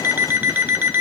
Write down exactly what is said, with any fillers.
(no speech)